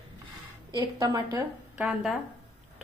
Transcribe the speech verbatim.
एक टमाटर, कांदा,